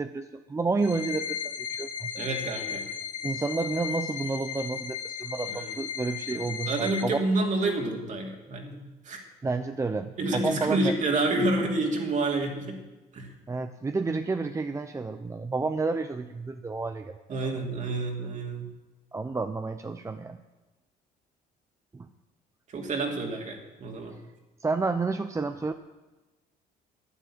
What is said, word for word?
Depresyon. Bundan on yıl önce depresyon diye bir şey yok mu? Evet kanka. İnsanlar ne, nasıl bunalımlar, nasıl depresyonlar atlattı, böyle bir şey olduğunu. Zaten ülke babam, bundan dolayı bu durumda bence. Bence de öyle. Babam psikolojik tedavi görmediği için bu hale geldi. Evet, bir de birike birike giden şeyler bunlar. Babam neler yaşadı ki bilir de o hale geldi. Aynen, aynen, aynen. Onu da anlamaya çalışıyorum yani. Çok selam söyler kanka o zaman. Sen de annene çok selam söyle.